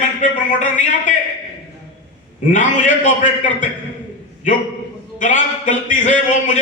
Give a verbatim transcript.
पे प्रमोटर नहीं आते, ना मुझे कोऑपरेट करते, जो करा गलती से वो मुझे